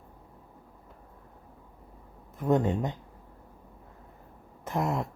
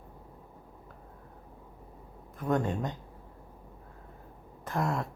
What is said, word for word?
เพื่อนเห็นไหมถ้า